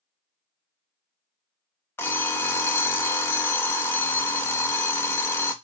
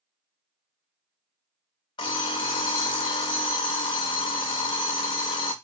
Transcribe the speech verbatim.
(no speech)